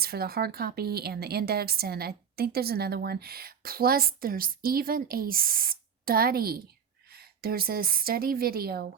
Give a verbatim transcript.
for the hard copy and the indexed, and I think there's another one. Plus, there's even a study. There's a study video